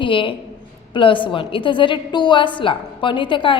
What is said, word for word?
ए plus one. इथं जरी to असला पण इथे काय